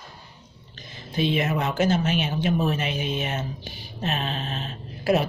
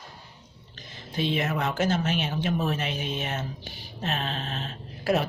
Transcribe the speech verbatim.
Thì vào cái năm hai nghìn không trăm mười này thì à, cái đội